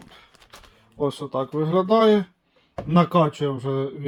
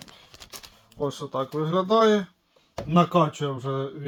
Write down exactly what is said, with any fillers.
Ось отак виглядає. Накачує вже